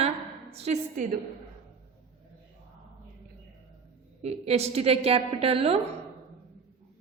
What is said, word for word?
ಸೃಷ್ಟಿಸಿದ್ದು. ಎಷ್ಟಿದೆ ಕ್ಯಾಪಿಟಲ್ಲು?